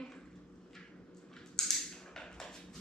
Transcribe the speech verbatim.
(no speech)